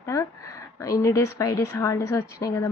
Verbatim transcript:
ఇన్ని days five days holidays వచ్చినాయి కదా